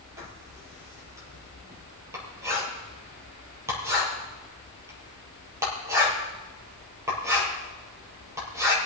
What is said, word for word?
(no speech)